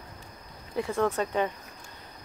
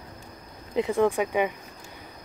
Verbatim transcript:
because it looks like they're